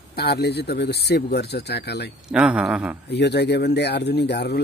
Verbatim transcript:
तारले चाहिँ तपाईको सेभ गर्छ चाकालाई। अह अह यो चाहिँ के भन्दै आर्जुनी घार्नु